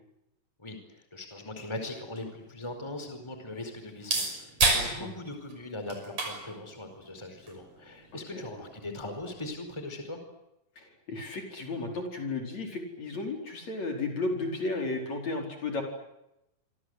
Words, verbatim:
Oui, le changement climatique rend les pluies plus intenses et augmente le risque de glissement. Et beaucoup de communes adaptent leurs plans de prévention à cause de ça, justement. Est-ce que tu as remarqué des travaux spéciaux près de chez toi? Effectivement, maintenant que tu me le dis, effec ils ont mis, tu sais, heu, des blocs de pierre et planté un petit peu d'arbres.